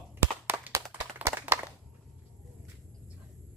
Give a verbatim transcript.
(no speech)